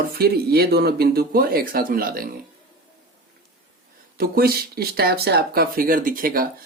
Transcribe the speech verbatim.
और फिर ये दोनों बिंदु को एक साथ मिला देंगे। तो कुछ इस टाइप से आपका फिगर दिखेगा।